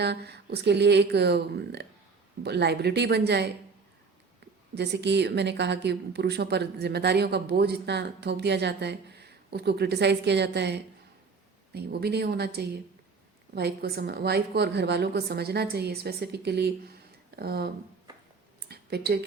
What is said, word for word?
उसके लिए एक लाइबिलिटी बन जाए। जैसे कि मैंने कहा कि पुरुषों पर जिम्मेदारियों का बोझ इतना थोप दिया जाता है, उसको क्रिटिसाइज़ किया जाता है, नहीं, वो भी नहीं होना चाहिए। वाइफ को सम वाइफ को और घर वालों को समझना चाहिए, स्पेसिफिकली पेट्रियार्की